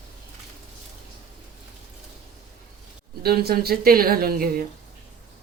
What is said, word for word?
दोन चमचे तेल घालून घेऊया.